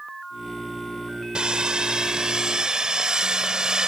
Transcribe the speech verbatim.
(no speech)